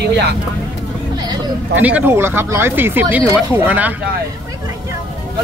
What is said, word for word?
ขยะอันนี้ก็ถูกแล้วครับร้อยสี่สิบนี่ถือว่าถูกแล้วนะใช่